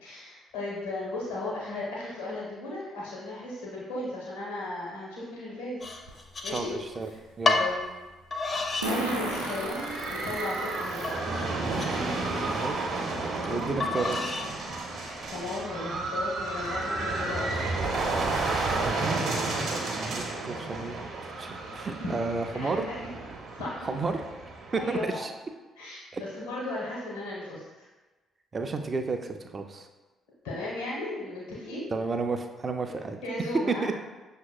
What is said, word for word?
طيب بُص أهو آخر آخر سؤال هادّيه لك عشان نحس بالpoints عشان أنا هنشوف مين اللي فايز، طب ماشي؟ قشطة يلا. آآ أي حيوان بيطلّع صوت عامل إزاي؟ اديني اختيارات. خلاص هادّيك اختيارات والّا لأ والّا بلاش؟ آآ حمار؟ صح، حمار؟ أيوه ماشي. صح، بس برضه أنا حاسة إن أنا اللي فُزت. يا باشا أنتِ كده، كده كسبتِ خلاص. تمام يعني، متفقين؟ تمام أنا موافق، أنا موافق عادي. اعزومة ها؟